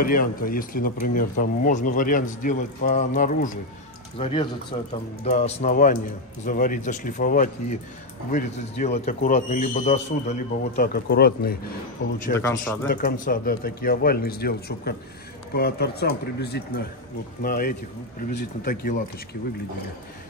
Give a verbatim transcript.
Варианта, если, например, там можно вариант сделать по наружу, зарезаться там до основания, заварить, зашлифовать и вырезать, сделать аккуратный либо до суда, либо вот так аккуратный, получается до конца, да? До конца, да, такие овальные сделать, чтобы как по торцам приблизительно вот на этих приблизительно такие латочки выглядели.